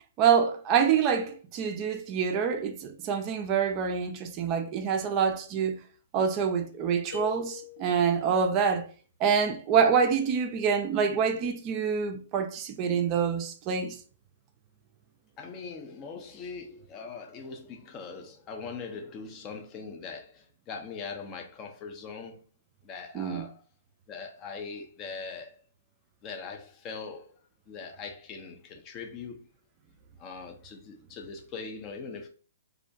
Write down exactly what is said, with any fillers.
Well, I think like to do theater, it's something very, very interesting. Like it has a lot to do also with rituals and all of that. And why, why did you begin, like, why did you participate in those plays? I mean, mostly uh, it was because I wanted to do something that got me out of my comfort zone. That uh, Mm, that I that that I felt that I can contribute uh, to th- to this play. You know, even if